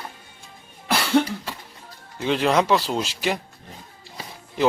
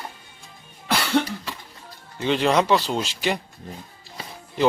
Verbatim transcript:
이거 지금 한 박스 오십 개? 응.